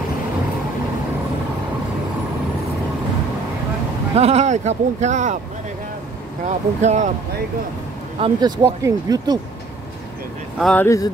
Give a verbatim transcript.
Hi, Kapung Kap. Kapung Kap. I'm just walking YouTube. Uh, this is